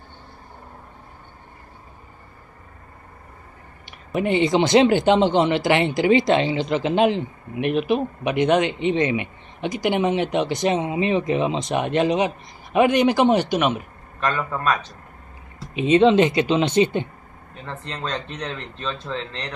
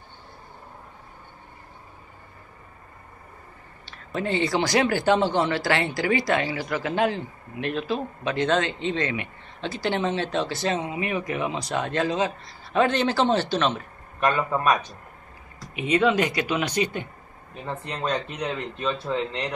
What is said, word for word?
Bueno, y como siempre estamos con nuestras entrevistas en nuestro canal de YouTube, Variedades I B M. Aquí tenemos en esta ocasión un amigo que vamos a dialogar. A ver, dime, ¿cómo es tu nombre? Carlos Camacho. ¿Y dónde es que tú naciste? Yo nací en Guayaquil el veintiocho de enero